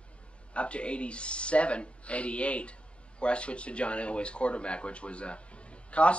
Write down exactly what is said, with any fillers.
up to eighty-seven, eighty-eight, where I switched to John Elway's quarterback, which was uh, cost